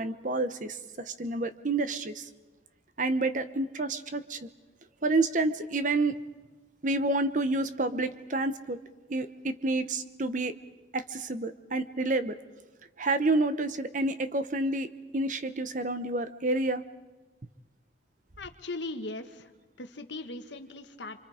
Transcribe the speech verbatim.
and policies, sustainable industries, and better infrastructure. For instance, even we want to use public transport, i- it needs to be accessible and reliable. Have you noticed any eco friendly initiatives around your area? Actually, yes. The city recently started